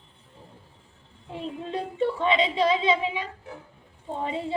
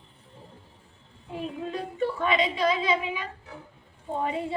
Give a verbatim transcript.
এইগুলো তো ঘরে দেওয়া যাবে না, পরে